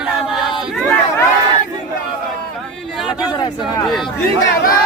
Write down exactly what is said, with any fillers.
जिंदाबाद